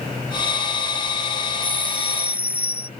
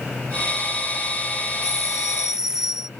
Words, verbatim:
(no speech)